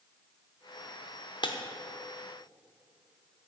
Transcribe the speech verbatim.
(no speech)